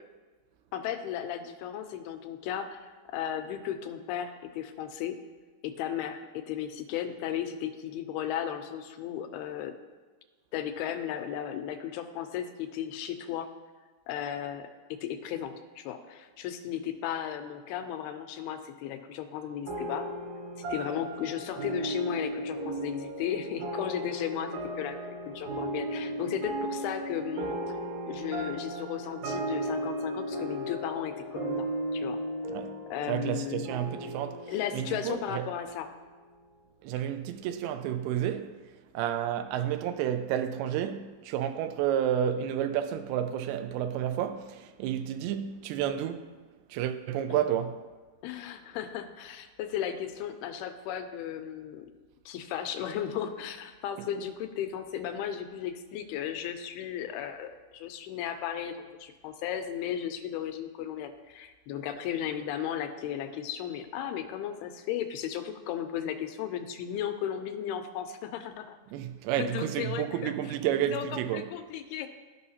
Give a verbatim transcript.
En fait, la, la différence, c'est que dans ton cas, euh, vu que ton père était français et ta mère était mexicaine, tu avais cet équilibre-là dans le sens où euh, tu avais quand même la, la, la culture française qui était chez toi, euh, était est présente, tu vois. Chose qui n'était pas euh, mon cas. Moi, vraiment, chez moi, c'était la culture française n'existait pas. C'était vraiment, je sortais de chez moi et la culture française existait. Et quand j'étais chez moi, c'était que la culture colombienne. Donc c'est peut-être pour ça que je, j'ai ce ressenti de cinquante cinquante, parce que mes deux parents étaient colombiens, tu vois. Ouais. C'est euh, vrai que la situation est un peu différente. La Mais situation coup, par rapport à ça. J'avais une petite question à te poser. Euh, admettons, tu es à l'étranger, tu rencontres euh, une nouvelle personne pour la, prochaine, pour la première fois et il te dit « Tu viens d'où ?» Tu réponds quoi, toi? Ça, c'est la question à chaque fois que, qui fâche vraiment. Parce que du coup, tu es censé. Bah, moi, du coup, j'explique. Je suis, euh, je suis née à Paris, donc je suis française, mais je suis d'origine colombienne. Donc après, vient évidemment la, la question, mais ah, mais comment ça se fait? Et puis c'est surtout que quand on me pose la question, je ne suis ni en Colombie ni en France. Ouais, du coup, c'est beaucoup plus compliqué à expliquer, quoi. C'est encore plus compliqué.